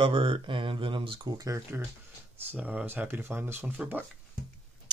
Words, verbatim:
cover, and Venom's a cool character, so I was happy to find this one for a buck.